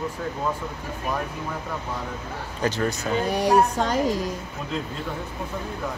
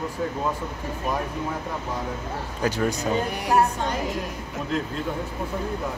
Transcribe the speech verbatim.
Você gosta do que faz, não é trabalho, é diversão. É diversão. É isso aí. Com devida responsabilidade.